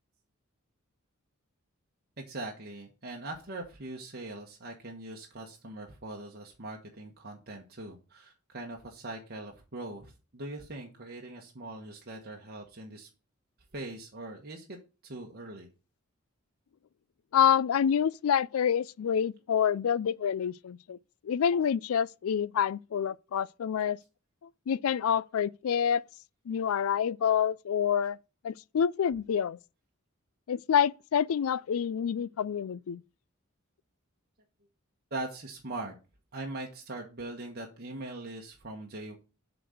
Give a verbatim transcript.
Exactly. And after a few sales, I can use customer photos as marketing content too. Kind of a cycle of growth. Do you think creating a small newsletter helps in this phase or is it too early? Um, a newsletter is great for building relationships. Even with just a handful of customers, you can offer tips, new arrivals, or exclusive deals. It's like setting up a mini community. That's smart. I might start building that email list from day